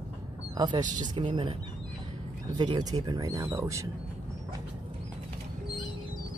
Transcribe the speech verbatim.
I'll fish, just give me a minute. I'm videotaping right now the ocean.